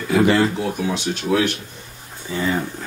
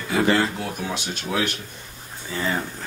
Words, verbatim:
And then going through my situation. Damn.